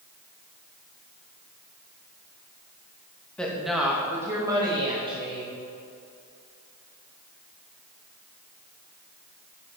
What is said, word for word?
But not with your money, Aunt Jane.